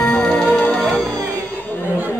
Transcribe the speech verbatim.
(no speech)